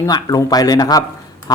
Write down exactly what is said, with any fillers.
งะลงไปเลยนะครับ